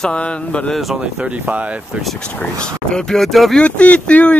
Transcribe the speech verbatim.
Sun, but it is only thirty-five, thirty-six degrees. W W D theory!